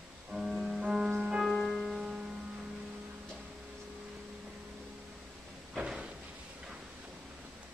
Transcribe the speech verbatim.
(no speech)